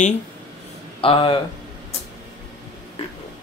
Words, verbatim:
Uh...